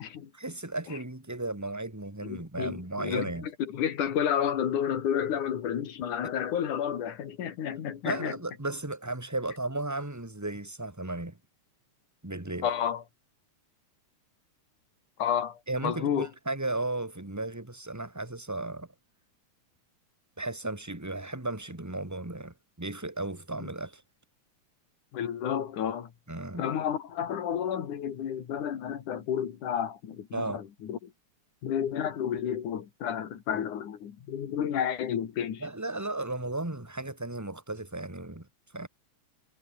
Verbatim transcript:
تحس الاكل ليه كده مواعيد مهم آه، معينه يعني. لو جيت تاكلها واحده الظهر تقول لك لا ما تاكلنيش، ما هتاكلها برضه يعني. لا ب- بس م- مش هيبقى طعمها عامل زي الساعه ثمانية بالليل. اه اه هي ممكن تكون مظبوط. حاجه اه في دماغي، بس انا حاسسها. بحس امشي بحب امشي بالموضوع ده يعني، بيفرق قوي في طعم الاكل. بالظبط اه. اه. طب ما ما في الموضوع ده ب- ب- بدل ما نفطر فول الساعة اه. اتناشر بناكله بالليل فول الساعة ثلاثة الفجر ولا حاجة، الدنيا عادي لا وبتمشي. لا لا، رمضان حاجه تانية مختلفه يعني.